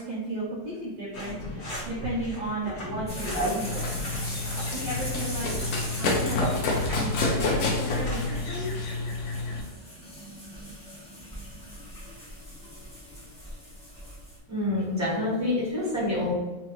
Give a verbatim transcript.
can feel completely different depending on what you're doing. Have you ever feel like Mm, definitely. It feels like the old